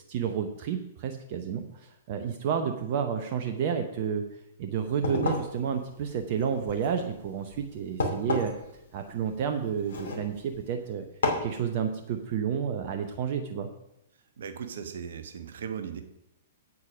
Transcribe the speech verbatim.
style road trip, presque quasiment, euh, histoire de pouvoir changer d'air et, te, et de redonner justement un petit peu cet élan au voyage et pour ensuite essayer euh, à plus long terme de, de planifier peut-être euh, quelque chose d'un petit peu plus long euh, à l'étranger, tu vois. Bah écoute, ça c'est, c'est une très bonne idée.